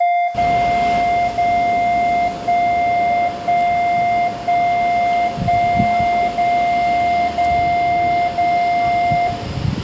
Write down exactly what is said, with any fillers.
(no speech)